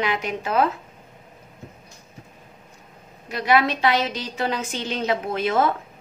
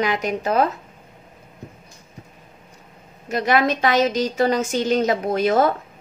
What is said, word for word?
natin to. Gagamit tayo dito ng siling labuyo.